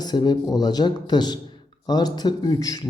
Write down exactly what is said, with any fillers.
sebep olacaktır. Artı üç